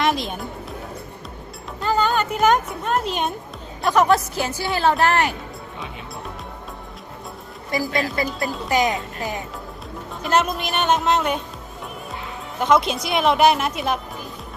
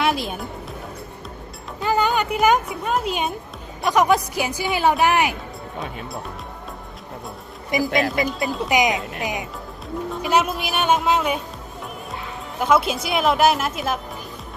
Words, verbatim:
ห้าเหรียญน่ารักอ่ะที่รักสิบห้าเหรียญแล้วเขาก็เขียนชื่อให้เราได้ก็เห็นบอกเป็นเป็นเป็นเป็นแตกแตกที่รักลูกนี้น่ารักมากเลยแต่เขาเขียนชื่อให้เราได้นะที่รัก